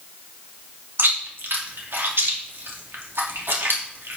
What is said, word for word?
(no speech)